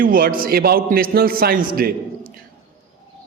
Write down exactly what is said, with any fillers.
Words about National Science Day.